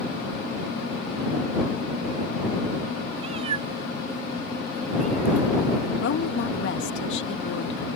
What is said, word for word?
Rome would not rest till she had